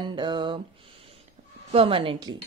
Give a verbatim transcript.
and uh, permanently.